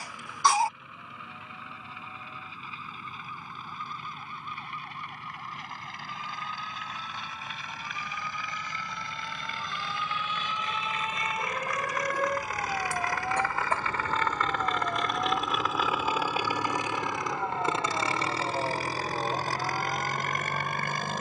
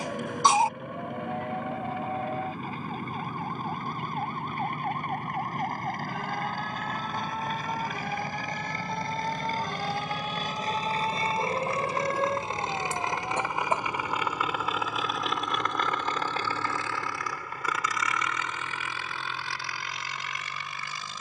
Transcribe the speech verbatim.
(no speech)